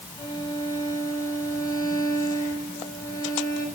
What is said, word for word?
(no speech)